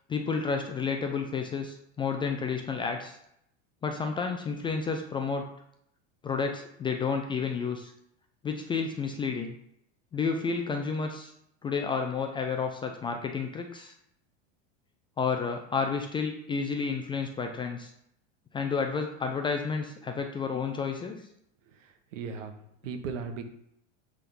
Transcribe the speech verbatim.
People trust relatable faces more than traditional ads, but sometimes influencers promote products they don't even use, which feels misleading. Do you feel consumers today are more aware of such marketing tricks, or uh, are we still easily influenced by trends? And do adver- advertisements affect your own choices? Yeah, people are